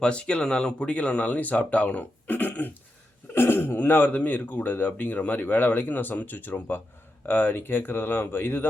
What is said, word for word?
பசிக்கலைனாலும் பிடிக்கலைனாலும் நீ சாப்பிட்டாகணும், உண்ணாவிரதமே இருக்கக்கூடாது அப்படிங்கிற மாதிரி. வேலை வேலைக்கு நான் சமைச்சு வச்சுருவோம்ப்பா, நீ கேட்குறதெல்லாம் இப்போ இதுதான்